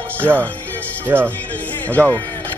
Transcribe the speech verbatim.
Yeah, yeah, I go.